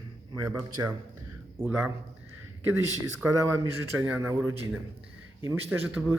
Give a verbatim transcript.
moja babcia Ula, kiedyś składała mi życzenia na urodziny. I myślę, że to były